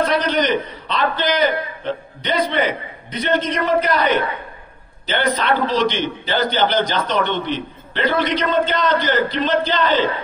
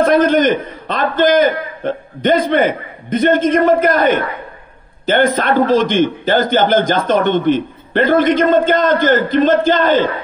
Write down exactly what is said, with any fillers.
सांगितलेले आपके देश में डिझेल की किंमत क्या आहे, त्यावेळेस साठ रुपये होती, त्यावेळेस ती आपल्याला जास्त वाटत होती. पेट्रोल की किंमत क्या किंमत क्या है